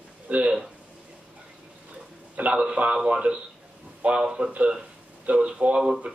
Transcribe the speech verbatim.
Then another farmer I just I offered to do us firewood.